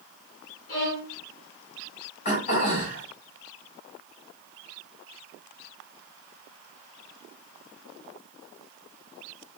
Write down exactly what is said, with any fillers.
(no speech)